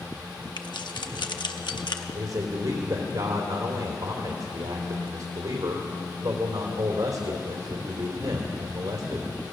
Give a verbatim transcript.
He said, believe that God not only abominates the act of the believer, but will not hold us guiltless if we believe him and molested